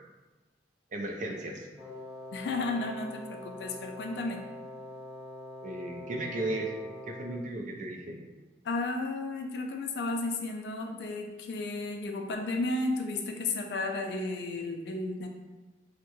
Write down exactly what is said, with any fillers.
emergencias. No, no te preocupes, pero cuéntame. Eh, ¿qué me quedé? ¿Qué fue lo último que te dije? Ah, creo que me estabas diciendo de que llegó pandemia y tuviste que cerrar el, el